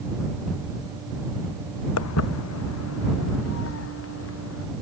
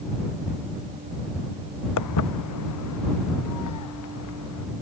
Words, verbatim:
(no speech)